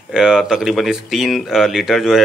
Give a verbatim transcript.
तकरीबन इस तीन लीटर जो है